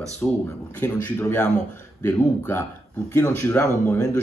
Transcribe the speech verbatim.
bastone, purché non ci troviamo De Luca, purché non ci troviamo un movimento